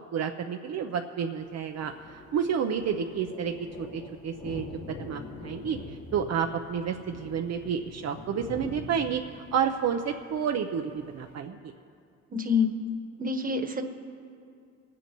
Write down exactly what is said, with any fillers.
पूरा करने के लिए वक़्त भी मिल जाएगा। मुझे उम्मीद है देखिए इस तरह के छोटे-छोटे से जो कदम आप उठाएँगी, तो आप अपने व्यस्त जीवन में भी इस शौक को भी समय दे पाएँगी और फ़ोन से थोड़ी दूरी भी बना पाएँगी। जी। देखिए, सच